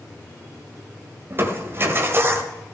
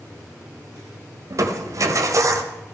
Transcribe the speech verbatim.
(no speech)